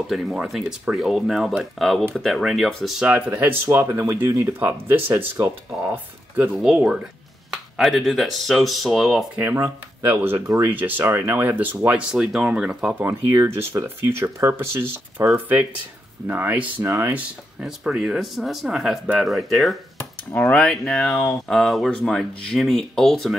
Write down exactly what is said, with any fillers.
anymore. I think it's pretty old now, but uh, we'll put that Randy off to the side for the head swap, and then we do need to pop this head sculpt off. Good Lord. I had to do that so slow off camera. That was egregious. All right, now we have this white sleeve dome we're going to pop on here just for the future purposes. Perfect. Nice, nice. That's pretty, that's, that's not half bad right there. All right, now, uh, where's my Jimmy Ultimate?